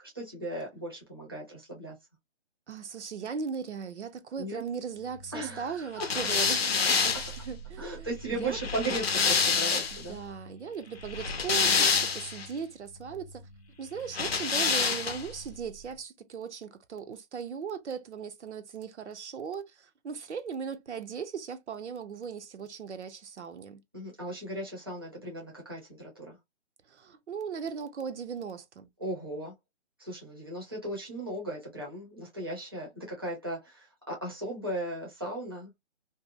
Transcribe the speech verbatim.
Что тебе больше помогает расслабляться? А, слушай, я не ныряю. Я такой Нет? прям мерзляк со стажем. Откуда я То есть тебе Я больше погреться просто нравится, да? Да, я люблю погреть кофе, посидеть, расслабиться. Но знаешь, очень долго я не могу сидеть. Я все-таки очень как-то устаю от этого, мне становится нехорошо. Ну, в среднем минут пять-десять я вполне могу вынести в очень горячей сауне. Мгм. А очень горячая сауна- это примерно какая температура? Ну, наверное, около девяноста. Ого! Слушай, ну девяносто- это очень много, это прям настоящая, это какая-то а особая сауна.